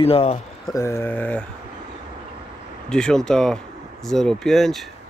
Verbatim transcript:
Godzina dziesiąta zero pięć.